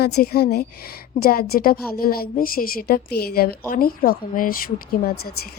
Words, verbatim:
যেখানে যার যেটা ভালো লাগবে সে সেটা পেয়ে যাবে। অনেক রকমের শুটকি মাছ আছে।